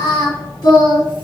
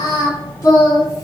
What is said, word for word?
Apple.